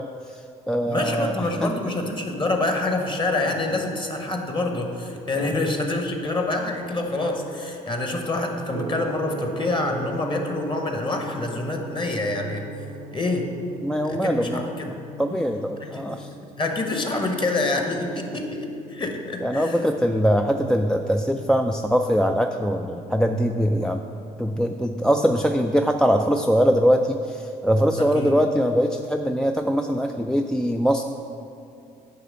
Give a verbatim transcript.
ماشي، ما انت مش برضه مش هتمشي تجرب اي حاجه في الشارع، يعني لازم تسال حد برضه. يعني مش هتمشي تجرب اي حاجه كده وخلاص. يعني شفت واحد كان بيتكلم مره في تركيا عن ان هم بياكلوا نوع من انواع الحلزونات نيه يعني. ايه؟ ما هو اكيد مش هعمل ماله، كده. طبيعي ده آه. اكيد مش هعمل كده يعني. يعني هو فكرة ال- حتة التأثير فعلا الثقافي على الأكل والحاجات دي بي- يعني ب- ب- بتأثر بشكل كبير حتى على الأطفال الصغيرة دلوقتي. الأطفال الصغيرة اكيد. دلوقتي ما بقتش تحب إن هي تاكل مثلا أكل بيتي مصري.